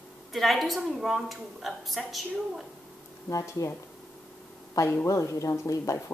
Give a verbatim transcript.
Did I do something wrong to upset you? Not yet. But you will if you don't leave by four.